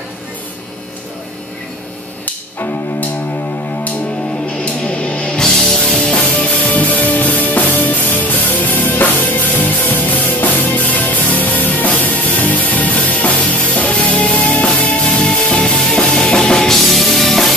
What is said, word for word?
(no speech)